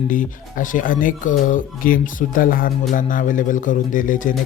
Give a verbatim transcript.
असे अनेक गेम्ससुद्धा लहान मुलांना अवेलेबल करून दिले जेणे